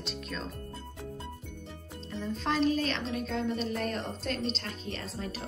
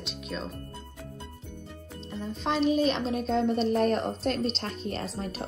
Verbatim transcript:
to cure. And then finally I'm going to go in with a layer of Don't Be Tacky as my top